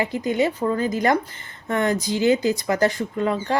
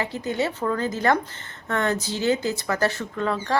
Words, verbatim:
একই তেলে ফোড়নে দিলাম জিরে, তেজপাতা, শুকনো লঙ্কা